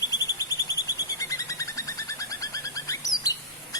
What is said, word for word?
(no speech)